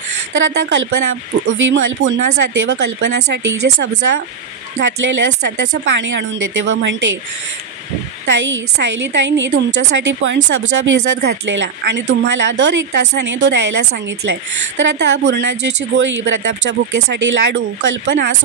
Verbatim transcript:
तर आता कल्पना विमल पुन्हा जाते व कल्पनासाठी जे सब्जा घातलेले असतात त्याचं पाणी आणून देते व म्हणते, ताई, सायली ताईंनी तुमच्यासाठी पण सब्जा भिजत घातलेला आणि तुम्हाला दर एक तासाने तो द्यायला सांगितलं आहे. तर आता पूर्णाजीची गोळी, प्रतापच्या भुकेसाठी लाडू, कल्पना